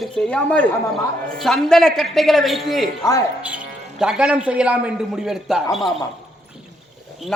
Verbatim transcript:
செய்யாமல் சந்தன கட்டைகளை வைத்து தகனம் செய்யலாம் என்று முடிவெடுத்தார். ஆமா ஆமா